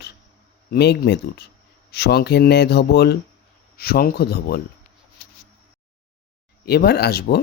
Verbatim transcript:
মেঘমেদুর, শঙ্খের ন্যায় ধবল, শঙ্খধবল। এবার আসব